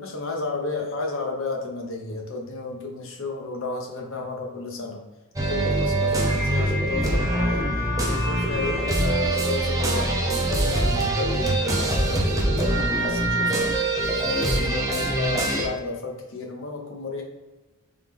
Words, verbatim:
مش انا عايز عربية عايز عربية اوتوماتيكية توديني وتجيبني الشغل ولو هسافر بيها مرة كل سنة تبقى تصرف كتير عشان توصل معايا. كتير المهم تكون مريح.